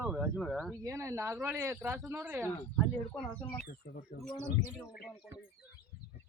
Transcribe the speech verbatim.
ಈಗ ಏನ ನಾಗರೋಳಿ ಕ್ರಾಸ್ ನೋಡ್ರಿ ಅಲ್ಲಿ ಹಿಡ್ಕೊಂಡು ಹಸನ್ ಮಾಡ್ತೀವಿ